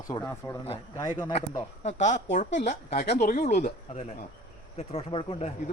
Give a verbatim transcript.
കായൊക്കെ നന്നായിട്ടുണ്ടോ? കാ കുഴപ്പമില്ല, കായ്ക്കാൻ തുടങ്ങിയുള്ളൂ. ഇത് അതെല്ലേ? എത്ര വർഷം പഴക്കമുണ്ട്? ഇത്